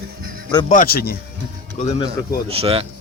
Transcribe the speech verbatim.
при баченні, коли ми приходимо. Ще.